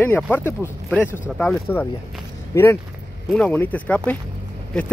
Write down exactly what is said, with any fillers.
Y aparte, pues precios tratables todavía. Miren, una bonita escape.